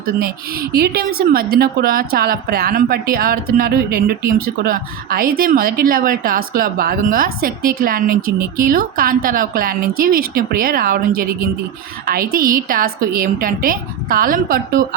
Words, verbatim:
ఈ టీమ్స్ మధ్యన కూడా చాలా ప్రాణం పట్టి ఆడుతున్నారు రెండు టీమ్స్ కూడా. అయితే మొదటి లెవెల్ టాస్క్లో భాగంగా శక్తి క్లాన్ నుంచి నిఖిలు, కాంతారావు క్లాన్ నుంచి విష్ణుప్రియ రావడం జరిగింది. అయితే ఈ టాస్క్ ఏమిటంటే తాళం పట్టు